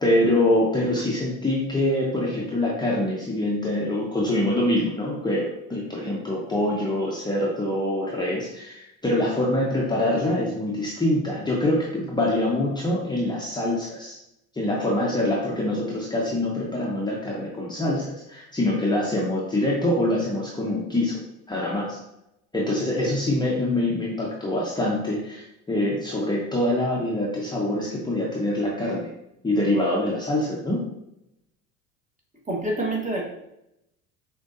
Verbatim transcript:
Pero, pero sí sentí que, por ejemplo, la carne, si bien te- consumimos lo mismo, ¿no? Que, eh, por ejemplo, pollo, cerdo, res, pero la forma de prepararla es muy distinta. Yo creo que varía mucho en las salsas y en la forma de hacerla, porque nosotros casi no preparamos la carne con salsas, sino que la hacemos directo o la hacemos con un guiso, nada más. Entonces, eso sí me, me, me impactó bastante eh, sobre toda la variedad de sabores que podía tener la carne y derivado de las salsas, ¿no? Completamente de